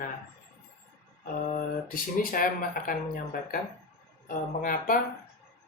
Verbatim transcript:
Nah, eh, di sini saya akan menyampaikan eh, mengapa